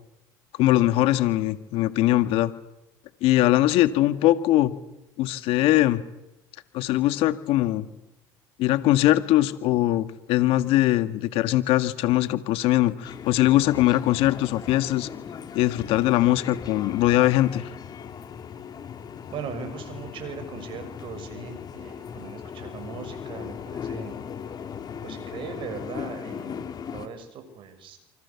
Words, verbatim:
como los mejores en mi, en mi opinión, ¿verdad? Y hablando así de todo un poco, ¿usted, a usted le gusta como ir a conciertos o es más de, de quedarse en casa, escuchar música por usted mismo? ¿O si le gusta como ir a conciertos o a fiestas y disfrutar de la música con rodeado de gente? Bueno, a mí me gusta mucho ir a conciertos, sí, y escuchar la música, me parece pues increíble, ¿verdad? Y todo esto, pues